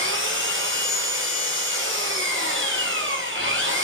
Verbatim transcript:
(no speech)